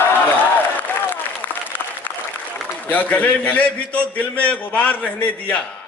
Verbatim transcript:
गले मिले भी तो दिल में गुबार रहने दिया।